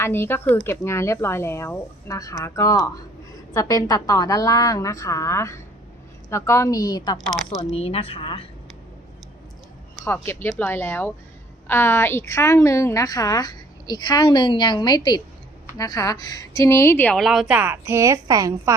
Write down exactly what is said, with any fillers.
อันนี้ก็คือเก็บงานเรียบร้อยแล้วนะคะก็จะเป็นตัดต่อด้านล่างนะคะแล้วก็มีตัดต่อส่วนนี้นะคะขอบเก็บเรียบร้อยแล้วอ่าอีกข้างหนึ่งนะคะอีกข้างหนึ่งยังไม่ติดนะคะทีนี้เดี๋ยวเราจะเทสแสงไฟ